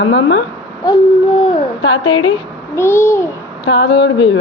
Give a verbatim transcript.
అమ్మమ్మ తాతయ్యడి తాతోడు